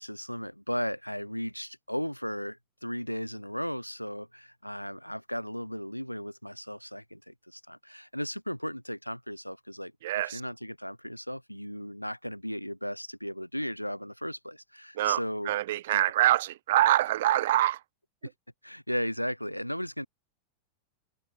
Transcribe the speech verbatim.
to this limit, but I reached over three days in a row, so um, I've got a little bit of leeway with myself, so I can take this time. And it's super important to take time for yourself, because like, yes, if you're not taking time for yourself, you're not going to be at your best to be able to do your job in the first place. No, so, you're going to be kind of grouchy. Yeah, exactly. And nobody's going to